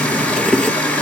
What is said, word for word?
(no speech)